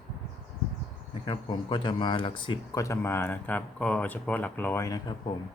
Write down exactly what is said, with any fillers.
นะครับผมก็จะมาหลักสิบก็จะมานะครับก็เฉพาะหลักร้อยนะครับผม